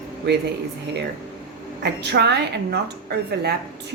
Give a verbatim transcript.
with his hair. I try and not overlap too